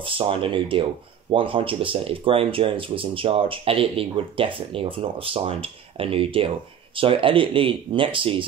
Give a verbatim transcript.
signed a new deal. one hundred percent. If Graham Jones was in charge, Elliot Lee would definitely have not have signed a new deal. So Elliot Lee next season